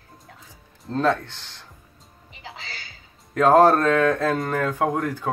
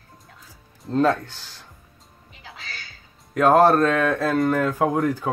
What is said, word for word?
Nice. Jag har en favoritkompis